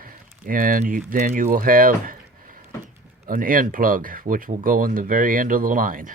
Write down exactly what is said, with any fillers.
and you, then you will have an end plug, which will go in the very end of the line.